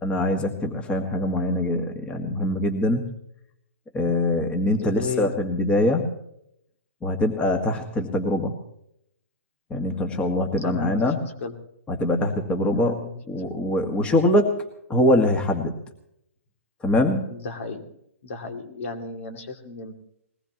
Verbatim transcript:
انا عايزك تبقى فاهم حاجة معينة ج- يعني مهمة جدا. آه، ان انت اللي لسه هي. في البداية وهتبقى تحت التجربة. يعني انت ان شاء الله هتبقى صح، مفيش معانا مشكلة. وهتبقى تحت التجربة و- مفيش مشكلة. و- وشغلك هو اللي هيحدد. تمام. ده حقيقي. ده حقيقي، يعني أنا شايف إن